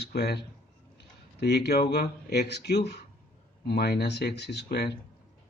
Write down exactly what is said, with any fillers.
Square, तो ये क्या होगा x cube minus x square.